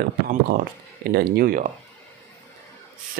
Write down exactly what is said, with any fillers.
the Palm Court in New York.